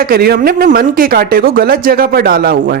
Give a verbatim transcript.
करिए, हमने अपने मन के कांटे को गलत जगह पर डाला हुआ है।